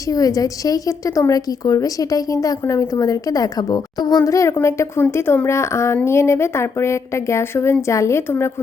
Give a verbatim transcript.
বেশি হয়ে যায়, সেই ক্ষেত্রে তোমরা কি করবে সেটাই কিন্তু এখন আমি তোমাদেরকে দেখাবো। তো বন্ধুরা এরকম একটা খুন্তি তোমরা নিয়ে নেবে, তারপরে একটা গ্যাস ওভেন জ্বালিয়ে তোমরা